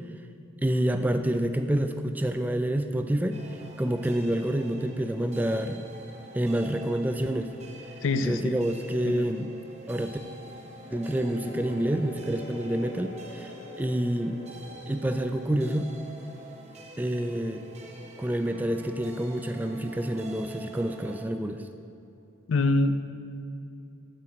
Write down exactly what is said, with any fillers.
Y a partir de que empecé a escucharlo a él en Spotify, como que el mismo algoritmo te empieza a mandar eh, más recomendaciones. Sí, sí, Entonces sí. digamos que ahora te entre música en inglés, música en español de metal, y, y pasa algo curioso eh, con el metal, es que tiene como muchas ramificaciones, no sé si conozcas algunas. Mm,